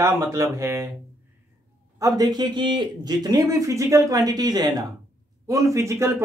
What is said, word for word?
क्या मतलब है? अब देखिए कि जितनी भी फिजिकल क्वांटिटीज है ना, उन फिजिकल